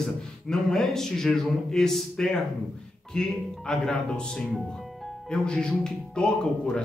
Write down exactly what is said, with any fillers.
Não é este jejum externo que agrada ao Senhor. É o jejum que toca o coração.